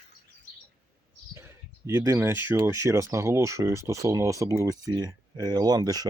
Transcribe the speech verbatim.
Єдине, що ще раз наголошую стосовно особливості ландиша